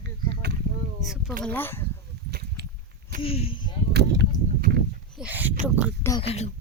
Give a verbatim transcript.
Super ಅಲ್ಲ, ಎಷ್ಟು ಗುಡ್ಡಗಳು.